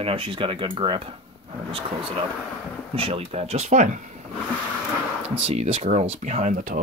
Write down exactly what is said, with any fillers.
I know she's got a good grip. I'll just close it up and she'll eat that just fine. Let's see, this girl's behind the tub.